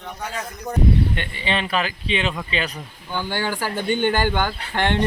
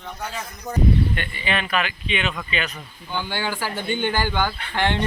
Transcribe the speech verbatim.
এখন কার কি এর ফাঁকে আছো অন্ধকার সাইডটা দিল্লি ডাল ভাগ খাই